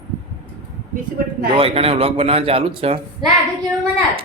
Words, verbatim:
જો એકને વ્લોગ બનાવવાનું ચાલુ જ છે. લા આજે કેવું બનાવ